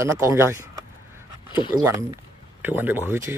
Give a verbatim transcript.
Nó còn dài chục cái quạnh, cái quạnh để bự chứ.